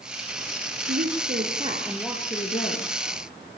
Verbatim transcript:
Please stay put and walk to the door.